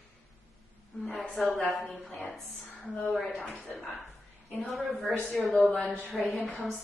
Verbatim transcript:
And exhale, left knee plants. Lower it down to the mat. Inhale, reverse your low lunge. Right hand comes